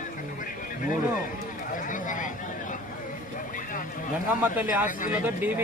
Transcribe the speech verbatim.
గంగమ్మ తల్లి ఆశీస్సులతో టీవీ